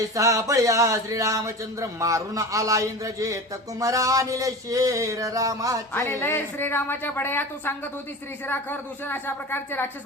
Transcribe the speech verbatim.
साबळ्या श्रीरामचंद्र मारून आला इंद्रजित कुमारा अनिल शेर रामाचे. आणि लय श्रीरामाच्या बडया तू सांगत होती श्री शिराखर दूषण अशा प्रकारचे राक्षस